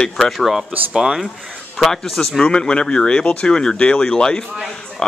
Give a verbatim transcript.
take pressure off the spine. Practice this movement whenever you're able to in your daily life.